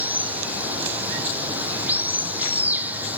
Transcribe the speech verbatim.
(no speech)